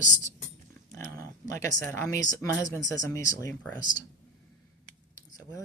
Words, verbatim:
just, I don't know. Like I said, I'm easy, my husband says I'm easily impressed. So, well,